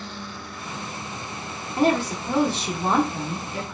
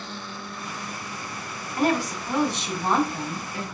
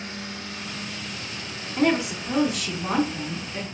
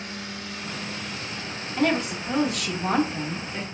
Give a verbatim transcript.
I never supposed she'd want them. They're